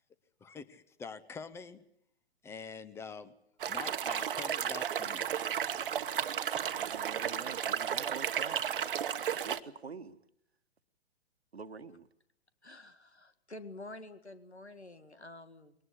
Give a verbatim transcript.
start coming, and um, not start coming back to you. It's the queen, Lorraine. Good morning, good morning. Um,